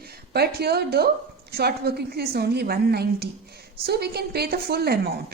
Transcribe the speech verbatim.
But here the short working is only one ninety. So we can pay the full amount.